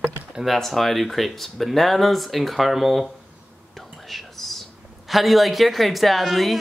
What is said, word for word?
And that's how I do crepes. Bananas and caramel, delicious. How do you like your crepes, Adley?